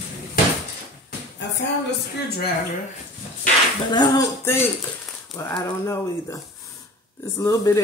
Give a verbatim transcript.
I found a screwdriver, but I don't think, well, I don't know either. This little bit of